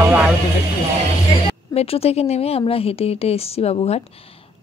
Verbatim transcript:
Metro থেকে নেমে আমরা হেঁটে হেঁটে এসেছি বাবুঘাট।